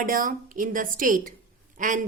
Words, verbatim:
order in the state and